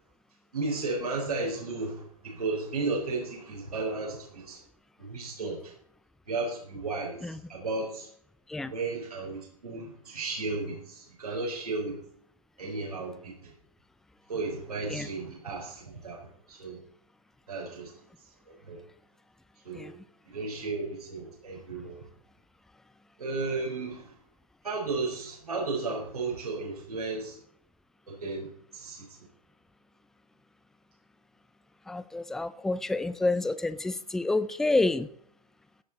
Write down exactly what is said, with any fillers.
Me sef my answer is no, because being authentic is balanced with wisdom. You have to be wise Mm. about Yeah. when and with whom to share with. You cannot share with anyhow people before it bites Yeah. you in the ass later. So that's just it. Ehen. So Yeah. you don't share everything with everyone. Um how does how does our culture influence authenticity? How does our culture influence authenticity? Okay.